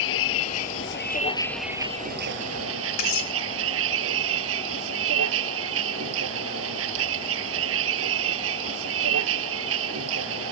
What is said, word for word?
(no speech)